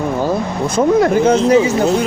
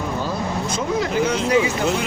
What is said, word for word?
어, 무섭네. 들어가는 얘기